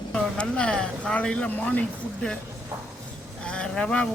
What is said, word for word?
நல்ல காலையில் morning food rava